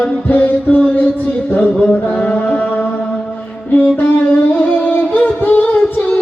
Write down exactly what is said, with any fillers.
কণ্ঠে তুলেছি তব নাম, হৃদয়ে